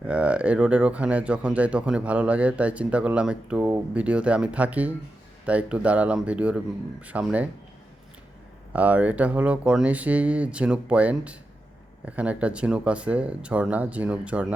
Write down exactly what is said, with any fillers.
এই রোডের ওখানে যখন যাই তখনই ভালো লাগে, তাই চিন্তা করলাম একটু ভিডিওতে আমি থাকি, তাই একটু দাঁড়ালাম ভিডিওর সামনে। আর এটা হলো কর্নিশি ঝিনুক পয়েন্ট, এখানে একটা ঝিনুক আছে, ঝর্ণা, ঝিনুক ঝর্ণা।